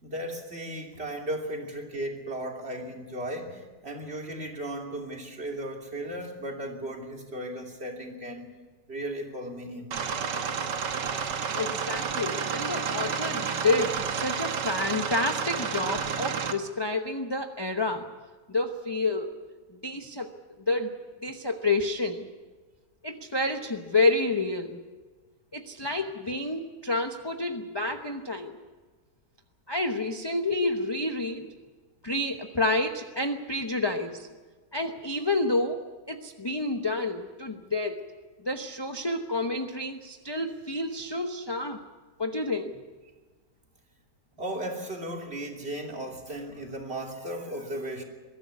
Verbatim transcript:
That's the kind of intricate plot I enjoy. I'm usually drawn to mysteries or thrillers, but a good historical setting can really pull me in. Exactly. And the author did such a fantastic job of describing the era, the fear, decep- the deseparation. It felt very real. It's like being transported back in time. I recently reread Pre- Pride and Prejudice, and even though it's been done to death, the social commentary still feels so sharp. What do you think? Oh, absolutely. Jane Austen is a master of observation.